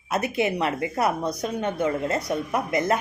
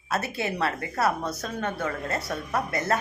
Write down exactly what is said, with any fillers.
ಅದಕ್ಕೆ ಏನು ಮಾಡಬೇಕು, ಆ ಮೊಸರನ್ನದೊಳಗಡೆ ಸ್ವಲ್ಪ ಬೆಲ್ಲ